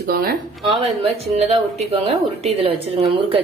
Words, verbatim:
மாவை இது மாதிரி சின்னதா உருட்டிக்கோங்க. உருட்டி இதுல வச்சிருங்க. முறுக்கு